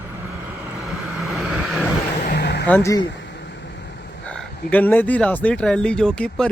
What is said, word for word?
ਹਾਂਜੀ, ਗੰਨੇ ਦੀ ਰਸ ਦੀ ਟਰੈਲੀ ਜੋ ਕਿ ਭਰੀ